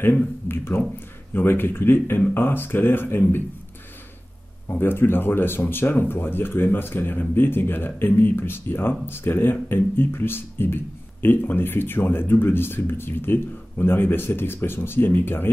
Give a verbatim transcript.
M du plan, et on va calculer M A scalaire M B. En vertu de la relation de Chasles, on pourra dire que M A scalaire M B est égal à M I plus I A scalaire M I plus I B. Et en effectuant la double distributivité, on arrive à cette expression-ci, M I carré